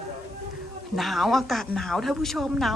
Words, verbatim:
หนาวอากาศหนาวท่านผู้ชมหนาว